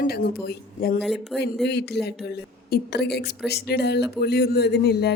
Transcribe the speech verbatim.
അങ്ങ് പോയി. ഞങ്ങളിപ്പോൾ എൻ്റെ വീട്ടിലായിട്ടുള്ളത്. ഇത്രയ്ക്ക് എക്സ്പ്രഷൻ ഇടാനുള്ള പൊലിയൊന്നും അതിനില്ല.